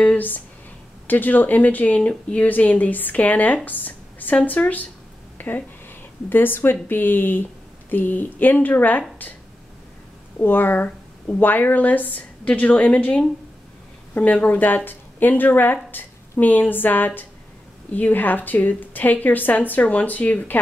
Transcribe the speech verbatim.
use digital imaging using the ScanX sensors. Okay, this would be the indirect or wireless digital imaging. Remember that indirect means that you have to take your sensor once you've